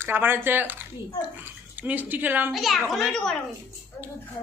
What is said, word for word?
তারপরে হচ্ছে মিষ্টি খেলাম।